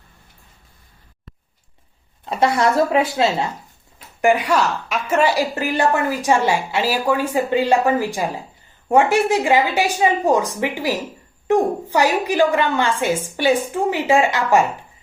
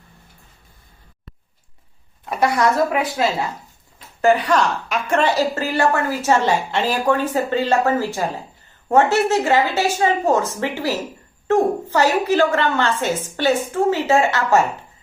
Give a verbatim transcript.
आता हा जो प्रश्न आहे ना, तर हा अकरा एप्रिलला पण विचारलाय आणि एकोणीस एप्रिलला पण विचारलाय. What is the gravitational force between two five kilogram masses place to metre apart.